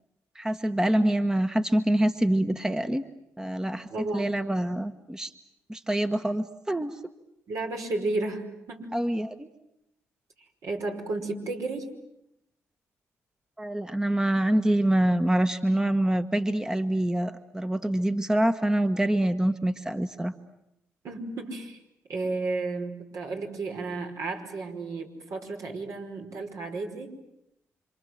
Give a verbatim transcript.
حسّيت بألم هي ما حدش ممكن يحس بيه بيتهيأ لي، فلأ حسّيت اللي هي اهم. لعبة مش مش طيبة خالص. لعبة شريرة. أوي يعني. آآ طَب كنتِ بتجري؟ آآ لأ أنا ما عندي ما ما أعرفش من نوع أمّا باجري قلبي ضرباته بتزيد بسرعة، فأنا والجري don't mix أوي الصراحة. آآ كنت هاقول لِك إيه، أنا قعدت يعني فترة تقريبًا تالتة إعدادي